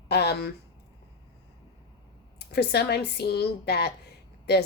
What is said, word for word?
Um, for some, I'm seeing that